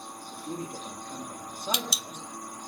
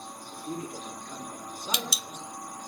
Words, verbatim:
Sadece